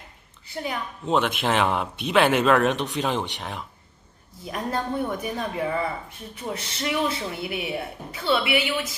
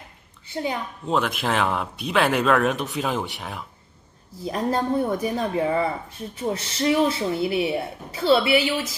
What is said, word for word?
是的呀。我的天呀，迪拜那边人都非常有钱呀。咦，俺男朋友在那边是做石油生意的，特别有钱。